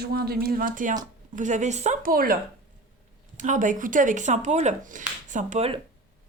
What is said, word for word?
juin deux mille vingt et un. Vous avez Saint-Paul. Ah bah écoutez, avec Saint-Paul, Saint-Paul,